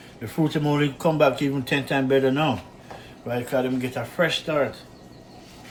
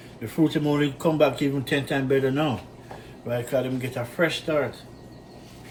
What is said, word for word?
The fruit them only come back even ten times better now. Right? Because them get a fresh start.